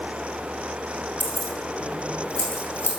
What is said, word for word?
(no speech)